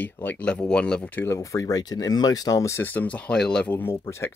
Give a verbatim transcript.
like level one, level two, level three rated. In most armor systems, the higher level, the more protected